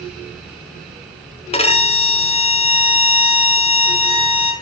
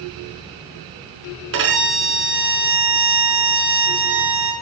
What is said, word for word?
(no speech)